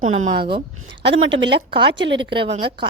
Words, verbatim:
குணமாகும். அது மட்டும் இல்லை, காய்ச்சல் இருக்கிறவங்க கா